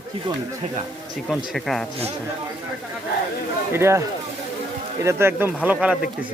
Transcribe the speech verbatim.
চিকন ছেঁকা চিকন ছেঁকা আচ্ছা আচ্ছা এটা এটা তো একদম ভালো কালার দেখতেছি